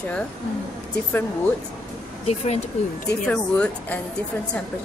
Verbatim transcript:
mm. different wood, different wood, different yes. wood, and different temperature.